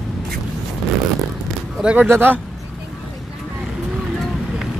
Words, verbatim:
Record na ta?